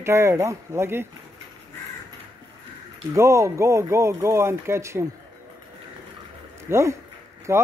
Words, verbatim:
Tired, huh? Lucky? Go, go, go, go and catch him. Yeah?